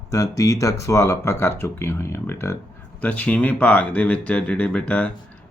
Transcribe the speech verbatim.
ਤਾਂ ਤੀਹ ਤੱਕ ਸਵਾਲ ਆਪਾਂ ਕਰ ਚੁੱਕੇ ਹੋਏ ਹਾਂ ਬੇਟਾ। ਤਾਂ ਛੇਵੇਂ ਭਾਗ ਦੇ ਵਿੱਚ ਜਿਹੜੇ ਬੇਟਾ